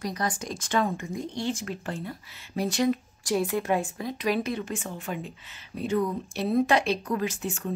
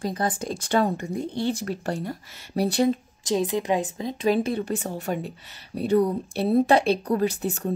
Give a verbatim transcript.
Shipping cost extra ఉంటుంది. Each bit పైన mention చేసే ప్రైస్ పైన ట్వంటీ రూపీస్ ఆఫ్ అండి. మీరు ఎంత ఎక్కువ బిట్స్ తీసుకుంటే